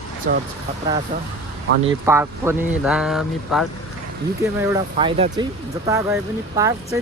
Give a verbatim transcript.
church खतरा छ अनि पार्क पनि दामी पार्क युकेमा एउटा फाइदा चाहिँ जता गए पनि पार्क चाहिँ